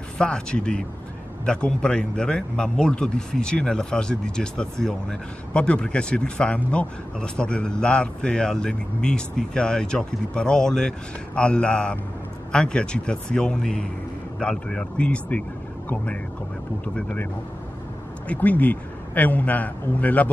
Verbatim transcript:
facili da comprendere ma molto difficili nella fase di gestazione, proprio perché si rifanno alla storia dell'arte, all'enigmistica, ai giochi di parole, alla, anche a citazioni da altri artisti come, come appunto vedremo, e quindi è una, un elaborato